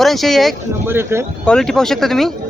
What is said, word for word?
परंशी आहे, नंबर एक आहे, क्वालिटी पाहू शकता तुम्ही.